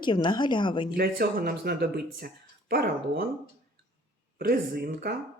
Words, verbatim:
на галявині. Для цього нам знадобиться поролон, резинка,